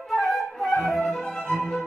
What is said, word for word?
(no speech)